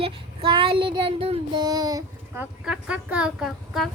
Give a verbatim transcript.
കാല് രണ്ടുണ്ട്.